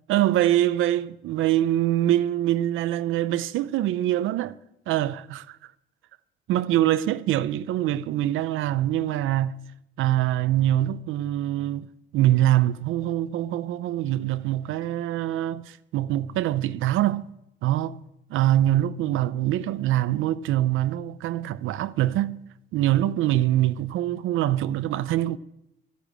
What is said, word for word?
Ờ, vậy vậy vậy mình mình lại là người mà sếp hơi bị nhiều lắm đó. Ờ, mặc dù là sếp hiểu những công việc của mình đang làm nhưng mà, à, nhiều lúc, ừm, mình làm không không không không không không giữ được một cái, một một cái đầu tỉnh táo đâu. Đó, à, nhiều lúc bạn cũng biết đó, làm môi trường mà nó căng thẳng và áp lực á, nhiều lúc mình mình cũng không không làm chủ được cái bản thân của